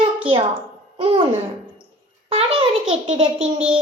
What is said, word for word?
നോക്കിയോ? മൂന്ന്. പറ ഒരു കെട്ടിടത്തിന്റെ